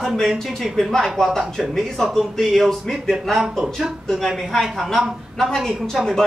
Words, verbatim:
Thân mến, chương trình khuyến mại quà tặng chuẩn Mỹ do công ty e o Smith Việt Nam tổ chức từ ngày mười hai tháng năm năm hai nghìn không trăm mười bảy